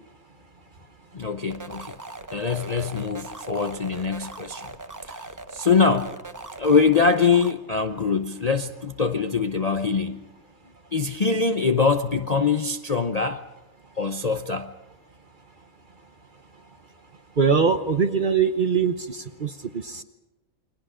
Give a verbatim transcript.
Okay, okay. Then let's let's move forward to the next question. So now, uh, regarding um, growth, let's talk a little bit about healing. Is healing about becoming stronger or softer? Well, originally healing is supposed to be